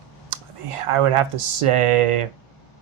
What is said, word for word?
I would have to say